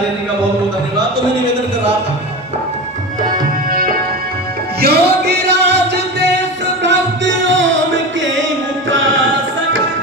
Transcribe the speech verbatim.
जी का बहुत बहुत धन्यवाद। तो मैं निवेदन कर रहा था योगी